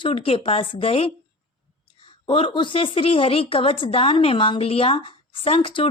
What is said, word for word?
चूड़ के पास गए और उससे श्री हरि कवच दान में मांग लिया। शंखचूड़